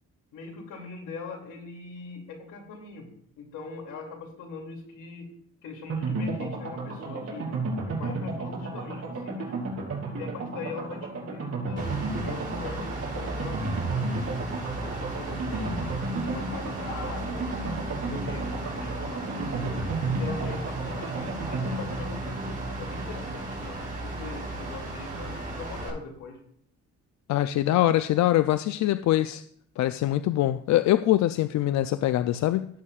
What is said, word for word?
meio que o caminho dela, ele é qualquer caminho. Então, ela acaba se tornando isso que, que eles chamam de dependente, né? Uma pessoa que vai para todos os caminhos possíveis. E a partir daí ela vai descobrindo todas depois. Ah, achei da hora, achei da hora. Eu vou assistir depois. Parece ser muito bom. Eu, eu curto assim filme nessa pegada, sabe?